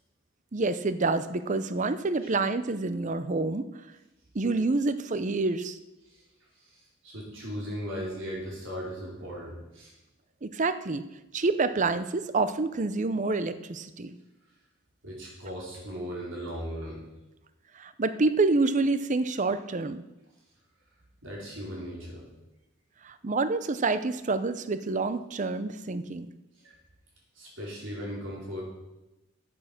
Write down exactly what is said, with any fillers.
Yes, it does, because once an appliance is in your home, you'll use it for years. Exactly. Cheap appliances often consume more electricity. But people usually think short term. Modern society struggles with long term thinking.